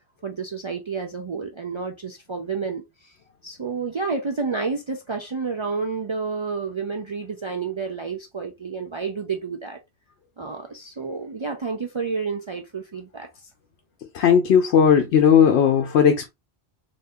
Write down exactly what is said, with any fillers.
for the society as a whole and not just for women. So, yeah, it was a nice discussion around uh, women redesigning their lives quietly and why do they do that. Uh, so, yeah, thank you for your insightful feedbacks. Thank you for, you know, uh, for